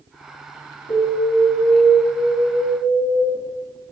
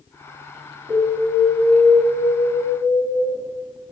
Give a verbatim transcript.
(no speech)